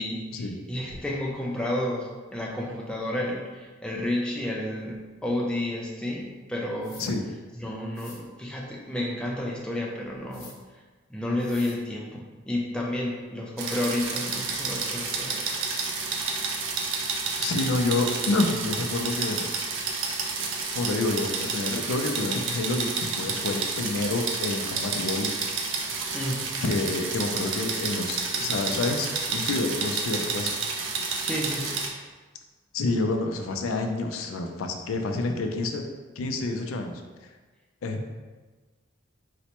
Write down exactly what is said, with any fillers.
Y, Sí. y tengo comprados en la computadora el, el Reach y el O D S T, pero Sí. no, no, fíjate, me encanta la historia, pero no, no le doy el tiempo. Y también los compré ahorita. Sí, no, yo, no, yo recuerdo que, como te digo, yo creo que el primer Halo que fue, fue el primero en compatible, mm. que, que me acuerdo que en los, ¿sabes? Un videojuego, los videojuegos. Sí. Sí, yo creo que eso fue hace años, bueno, fácil, que fácil es que quince, quince, dieciocho años. Eh,